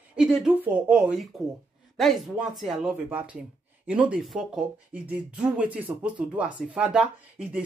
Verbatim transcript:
He they do for all equal. That is one thing I love about him. You know, they fuck up. If they do what he's supposed to do as a father, if they